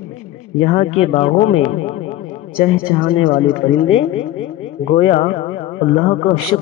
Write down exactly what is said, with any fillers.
यहाँ के बागों में चहचहाने वाले परिंदे गोया अल्लाह का शुक्र